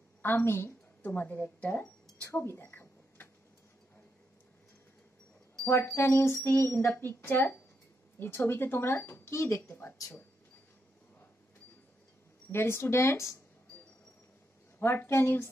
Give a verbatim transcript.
আমি তোমাদের একটা ছবি দেখাবো। What can you C in the picture? এই ছবিতে তোমরা কি দেখতে পাচ্ছ? Dear students, what can you